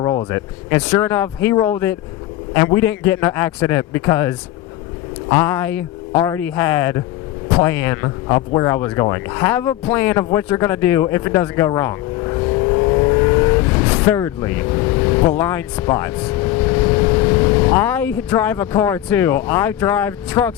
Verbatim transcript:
rolls it. And sure enough, he rolled it, and we didn't get in an accident because I already had plan of where I was going. Have a plan of what you're going to do if it doesn't go wrong. Thirdly, blind spots. I drive a car too. I drive trucks